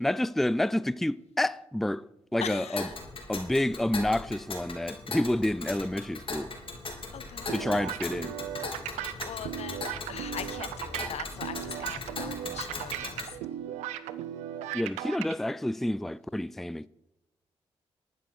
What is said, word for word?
Not just the not just a cute eh, burp, like a, a a big obnoxious one that people did in elementary school okay. to try and fit in. Well then, I can't do that, so I'm just gonna go with Cheeto Dust. Yeah, the Cheeto Dust actually seems like pretty taming.